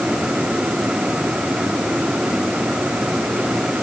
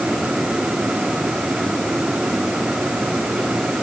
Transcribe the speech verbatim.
(no speech)